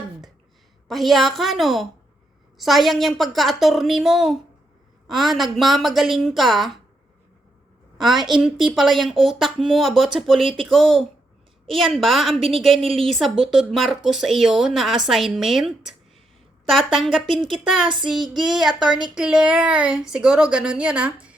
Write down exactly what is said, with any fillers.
Pahiya ka, no? Sayang yung pagka-attorney mo. Ah, nagmamagaling ka. Ah, empty pala yung utak mo about sa politiko. Iyan ba ang binigay ni Lisa Butod Marcos sa iyo na assignment? Tatanggapin kita. Sige, Attorney Claire. Siguro ganun yun, ha?